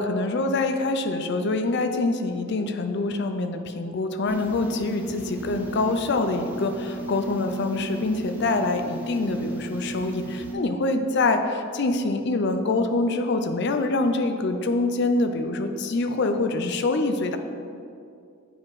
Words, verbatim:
可能说在一开始的时候就应该进行一定程度上面的评估，从而能够给予自己更高效的一个沟通的方式，并且带来一定的比如说收益。那你会在进行一轮沟通之后，怎么样让这个中间的比如说机会或者是收益最大？